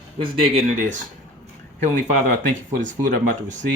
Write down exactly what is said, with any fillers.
Let's dig into this. Heavenly Father, I thank you for this food I'm about to receive.